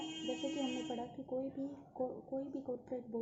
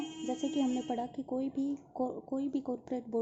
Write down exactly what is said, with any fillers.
जैसे कि हमने पढ़ा कि कोई भी को, कोई भी कॉर्पोरेट